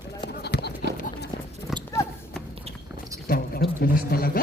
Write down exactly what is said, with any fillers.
Ikaw, nagbulas talaga.